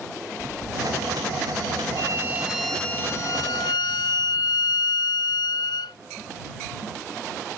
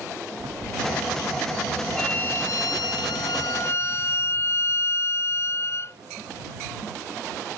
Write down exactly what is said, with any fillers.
(no speech)